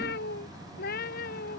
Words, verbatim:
(no speech)